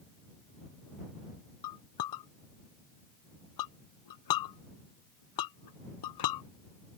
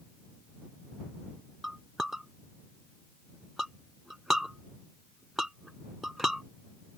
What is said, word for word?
(no speech)